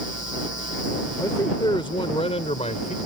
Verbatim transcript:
I think there is one right under my feet.